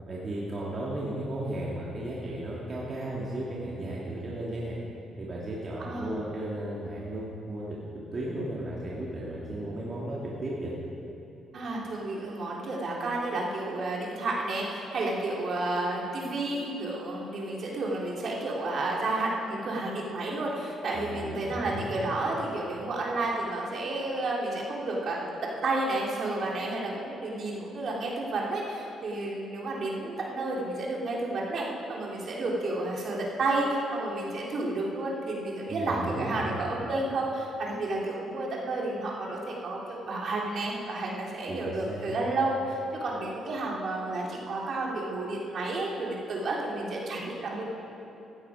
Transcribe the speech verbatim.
Vậy thì còn đối với những cái món hàng mà cái giá trị nó cao cao một xíu, chẳng hạn vài triệu trở lên chẳng hạn, thì bạn sẽ chọn Ờ. mua trên, ơ, mạng luôn, mua trực trực tuyến luôn hay là bạn sẽ quyết định là bạn sẽ mua mấy món đó trực tiếp vậy? À, thường thì những món, kiểu, giá cao như là, kiểu, ờ, điện thoại này, hay là, kiểu, ờ, ti vi, kiểu, thì mình sẽ thường là mình sẽ, kiểu, à, ra hẳn cái cửa hàng điện máy luôn. Tại vì mình thấy rằng là những cái đó thì, kiểu, mình mua online thì nó sẽ ơ, mình sẽ không được, à, tận tay này, sờ vào này, hay là cũng được nhìn cũng như là nghe tư vấn ấy. Thì nếu mà đến tận nơi thì mình sẽ được nghe tư vấn này, xong rồi mình sẽ được, kiểu là, sờ tận tay, xong rồi mình sẽ thử được luôn, thì mình sẽ biết là, kiểu, cái hàng này có ô kê không. Và đặc biệt là, kiểu, mua tận nơi thì họ còn có thể có, kiểu, bảo hành nè, bảo hành là sẽ, kiểu, Chính được thời xác. gian lâu. Chứ còn đến cái hàng mà giá trị quá cao, kiểu, đồ điện máy ấy, đồ điện tử á, thì mình sẽ tránh lắm luôn.